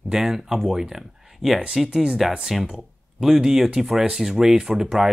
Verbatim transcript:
then avoid them. Yes, it is that simple. Blue D O T four S is great for the price